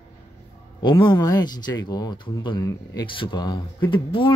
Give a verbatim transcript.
어마어마해 진짜 이거 돈 번 액수가. 근데 뭘